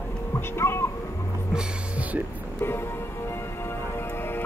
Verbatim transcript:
What you doing? Shit.